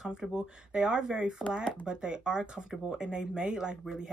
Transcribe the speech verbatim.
comfortable. They are very flat, but they are comfortable, and they made like really